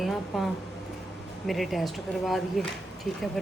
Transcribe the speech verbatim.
ਆਪਾਂ ਮੇਰੇ ਟੈਸਟ ਕਰਵਾ ਦਈਏ, ਠੀਕ ਹੈ। ਫਿਰ